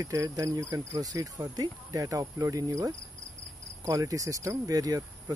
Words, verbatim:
Then you can proceed for the data upload in your quality system where you are